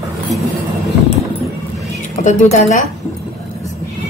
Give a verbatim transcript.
आता दुधाला